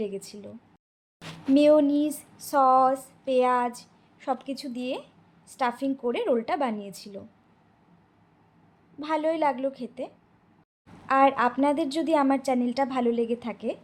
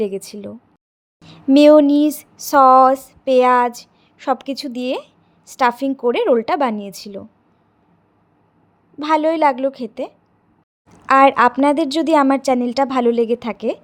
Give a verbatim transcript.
লেগেছিল। Mayonnaise, sauce, পেঁয়াজ সব কিছু দিয়ে স্টাফিং করে রোলটা বানিয়েছিল। ভালোই লাগলো খেতে। আর আপনাদের যদি আমার চ্যানেলটা ভালো লেগে থাকে